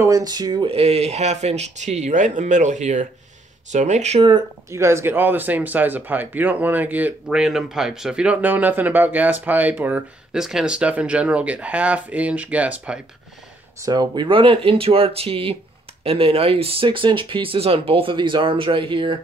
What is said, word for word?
Go into a half inch T right in the middle here. So make sure you guys get all the same size of pipe. You don't want to get random pipe. So if you don't know nothing about gas pipe or this kind of stuff in general, get half inch gas pipe. So we run it into our T, and then I use six inch pieces on both of these arms right here.